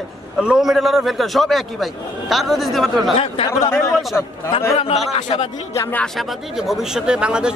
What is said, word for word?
লো মিডলেরও fail করে সব একই ভাই কার দিতে পারতেন না। তারপর আমরা আশাবাদী যে আমরা আশাবাদী যে ভবিষ্যতে বাংলাদেশ